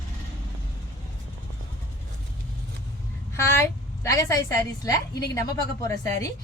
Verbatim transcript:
hi, ராகசாய் சாரீஸ்ல இன்னைக்கு நம்ம பார்க்க போற சாரி